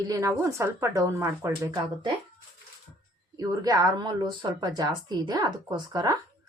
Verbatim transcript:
ಇಲ್ಲಿ ನಾವು ಒಂದು ಸ್ವಲ್ಪ ಡೌನ್ ಮಾಡ್ಕೊಳ್ಬೇಕಾಗುತ್ತೆ. ಇವ್ರಿಗೆ ಆರ್ಮೋಲ್ ಲೂಸ್ ಸ್ವಲ್ಪ ಜಾಸ್ತಿ ಇದೆ, ಅದಕ್ಕೋಸ್ಕರ